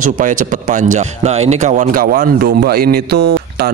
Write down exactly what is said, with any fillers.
supaya cepet panjang. Nah ini kawan-kawan, domba ini tuh